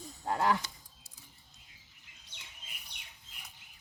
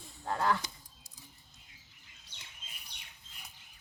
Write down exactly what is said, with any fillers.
দাঁড়া